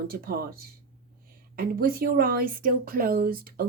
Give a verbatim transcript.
depart. And with your eyes still closed, O